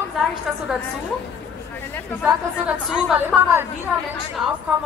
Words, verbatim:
Sage ich das so dazu? Ich sage das so dazu, weil immer mal wieder Menschen aufkommen